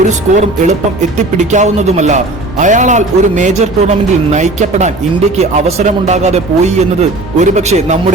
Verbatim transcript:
ഒരു സ്കോറും എളുപ്പം എത്തിപ്പിടിക്കാവുന്നതുമല്ല. അയാളാൽ ഒരു മേജർ ടൂർണമെന്റിൽ നയിക്കപ്പെടാൻ ഇന്ത്യക്ക് അവസരമുണ്ടാകാതെ പോയി എന്നത് ഒരുപക്ഷെ നമ്മുടെ